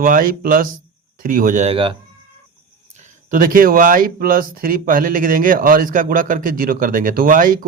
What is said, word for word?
Y plus three हो जाएगा। तो देखिए y प्लस थ्री पहले लिख देंगे और इसका गुणा करके जीरो कर देंगे, तो y को